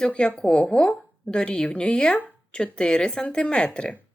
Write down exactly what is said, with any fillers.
якого дорівнює чотири сантиметри.